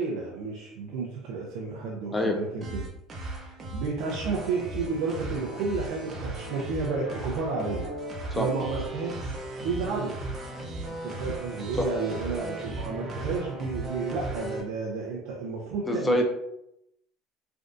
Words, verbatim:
لا مش بدون ذكر اسامي حد ايوه وحاجات كده بيتعشموا فيه كتير لدرجه ان كل حاجه بيتعشموا فيها بقت كبار عليهم صح لما بختهم بيزعلوا صح يعني لا انت ما عملتهاش بي- بي- لا ده ده ده انت المفروض تعمل ازاي